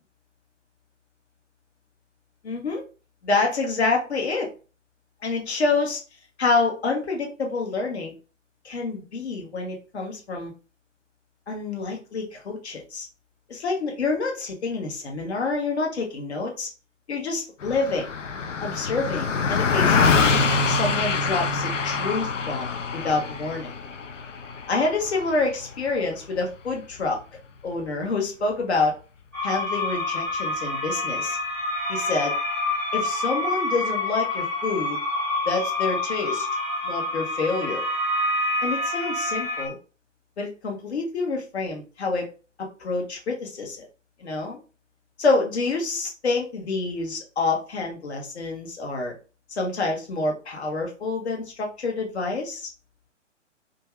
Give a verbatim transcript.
Hmm. That's exactly it. And it shows how unpredictable learning can be when it comes from unlikely coaches. It's like n- you're not sitting in a seminar, you're not taking notes, you're just living, observing, and occasionally someone drops a truth bomb without warning. I had a similar experience with a food truck owner who spoke about handling rejections in business. He said, if someone doesn't like your food, that's their taste, not your failure. And it sounds simple, but it completely reframed how I approach criticism, you know? So, do you s- think these offhand lessons are sometimes more powerful than structured advice?